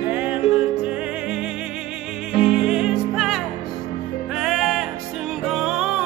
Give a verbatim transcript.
And the day is past, past and gone.